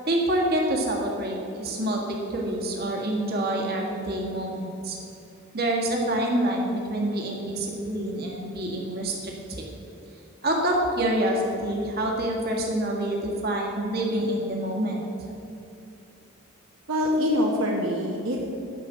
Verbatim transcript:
They forget to celebrate small victories or enjoy everyday moments. There's a fine line between being disciplined and being restrictive. Out of curiosity, how do you personally define living in the moment? Well, you know, for me, it